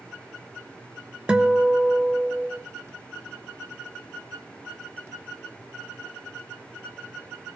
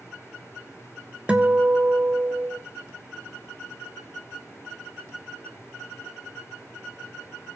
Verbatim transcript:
(no speech)